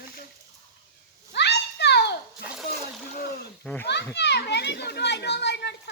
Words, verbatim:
Very good. I know. I know.